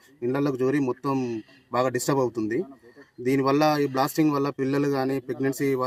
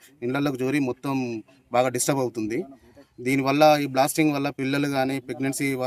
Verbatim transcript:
ఇళ్ళకి జోరి మొత్తం బాగా డిస్టర్బ్ అవుతుంది. దీనివల్ల ఈ బ్లాస్టింగ్ వల్ల పిల్లలు కానీ ప్రెగ్నెన్సీ